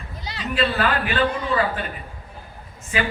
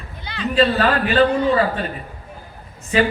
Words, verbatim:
திங்கள்னா நிலவுன்னு ஒரு அர்த்தம் இருக்கு.